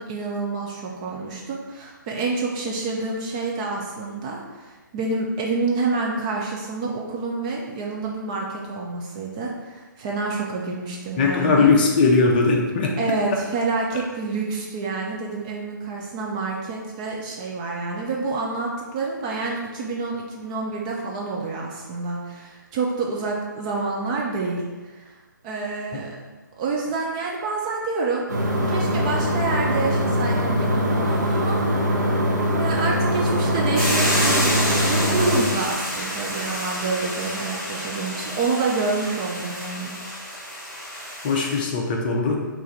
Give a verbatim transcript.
İnanılmaz şok olmuştum ve en çok şaşırdığım şey de aslında benim evimin hemen karşısında okulum ve yanında bir market olmasıydı. Fena şoka girmiştim Ne kadar yani. lüks geliyordu, değil mi? Evet, felaket bir lükstü yani. Dedim evimin karşısında market ve şey var yani ve bu anlattıklarım da yani iki bin on iki bin on birde falan oluyor aslında. Çok da uzak zamanlar değil. Eee, o yüzden yani bazen diyorum keşke başka yerde yaşasaydım gibi falan ama yani artık geçmişte değiştirdiğimiz da aslında bir yandan böyle bir hayat yaşadığım için onu da görmüş oldum yani. Hoş bir sohbet oldu.